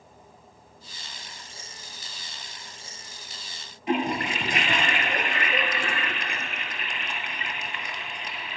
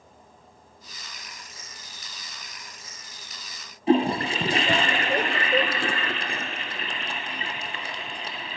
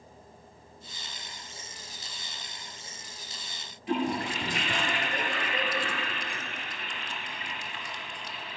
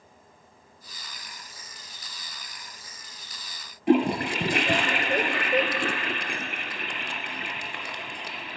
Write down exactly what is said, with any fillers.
(no speech)